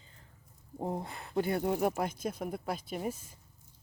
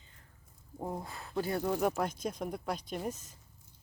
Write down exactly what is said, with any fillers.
Oh, buraya doğru da bahçe, fındık bahçemiz.